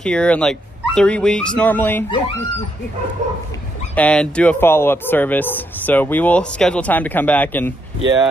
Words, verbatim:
here in like three weeks normally and do a follow-up service. So we will schedule time to come back and yeah.